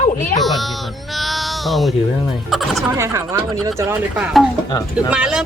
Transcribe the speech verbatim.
เลี้ยวต้องเอามือถือไว้ข้างในชอบแทนถามว่าวันนี้เราจะรอดหรือเปล่ามาเริ่ม